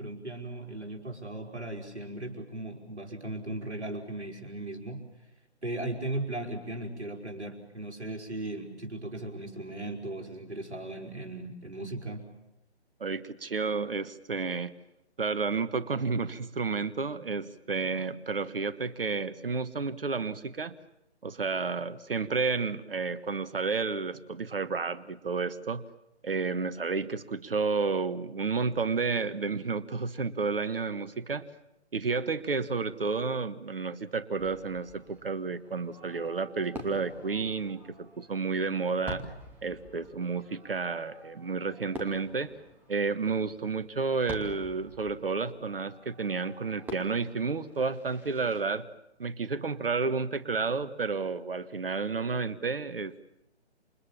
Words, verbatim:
Un piano el año pasado para diciembre, fue como básicamente un regalo que me hice a mí mismo. Pero ahí tengo el, plan, el piano y quiero aprender. No sé si, si tú tocas algún instrumento o estás interesado en, en, en música. Oye, qué chido. Este, la verdad no toco ningún instrumento, este, pero fíjate que sí me gusta mucho la música. O sea, siempre en, eh, cuando sale el Spotify Rap y todo esto, Eh, me sale y que escucho un montón de, de minutos en todo el año de música. Y fíjate que sobre todo, bueno, no sé si te acuerdas en esas épocas de cuando salió la película de Queen y que se puso muy de moda este, su música eh, muy recientemente, eh, me gustó mucho el, sobre todo las tonadas que tenían con el piano y sí me gustó bastante y la verdad me quise comprar algún teclado, pero al final no me aventé. Es,